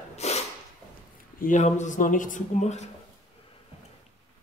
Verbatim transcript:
Hier haben sie es noch nicht zugemacht.